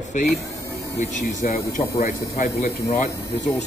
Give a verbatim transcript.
feed, which is uh, which operates the table left and right. There's also